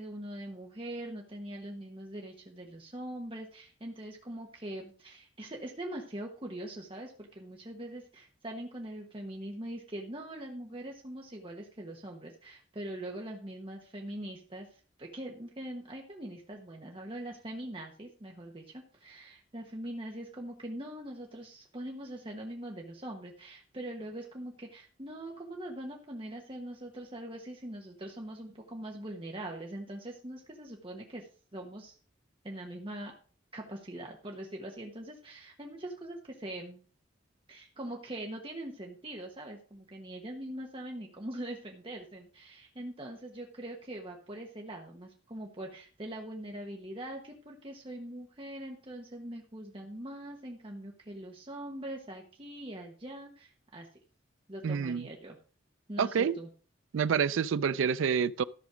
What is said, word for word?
uno de mujer, no tenía los mismos derechos de los hombres, entonces como que es, es demasiado curioso, ¿sabes? Porque muchas veces salen con el feminismo y es que no, las mujeres somos iguales que los hombres, pero luego las mismas feministas, que, que hay feministas buenas, hablo de las feminazis, mejor dicho, la feminazi es como que no, nosotros podemos hacer lo mismo de los hombres, pero luego es como que no, ¿cómo nos van a poner a hacer nosotros algo así si nosotros somos un poco más vulnerables? Entonces no es que se supone que somos en la misma capacidad, por decirlo así. Entonces hay muchas cosas que se, como que no tienen sentido, ¿sabes? Como que ni ellas mismas saben ni cómo defenderse. Entonces yo creo que va por ese lado, más como por de la vulnerabilidad, que porque soy mujer entonces me juzgan más, en cambio que los hombres aquí y allá, así lo Mm, tomaría yo. No ok, sé tú. me parece súper chévere ese top.